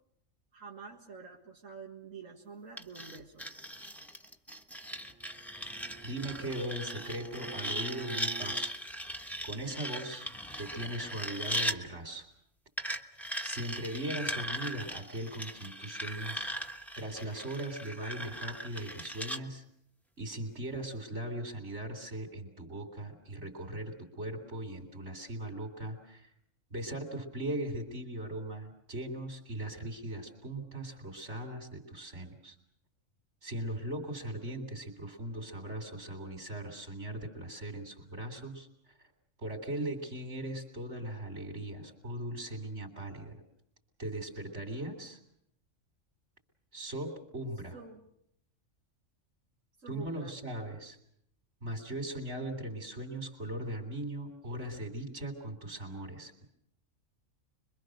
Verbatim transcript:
Jamás se habrá posado en mí la sombra de un beso. Dime qué voz en secreto al oído de mi paso, con esa voz que tiene suavidad del raso. Si entrevieras dormida aquel con quien tú sueñas, tras las horas de baile rápida y risueñas, y sintieras sus labios anidarse en tu boca y recorrer tu cuerpo y en tu lasciva loca, besar tus pliegues de tibio aroma llenos y las rígidas puntas rosadas de tus senos. Si en los locos ardientes y profundos abrazos agonizar, soñar de placer en sus brazos, por aquel de quien eres todas las alegrías, oh dulce niña pálida, ¿te despertarías? Sob umbra. Tú no lo sabes, mas yo he soñado entre mis sueños color de armiño horas de dicha con tus amores.